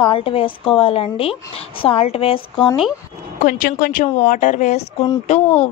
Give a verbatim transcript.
Salt వేసుకోవాలండి. Salt వేసుకొని కొంచెం కొంచెం వాటర్ వేసుకుంటూ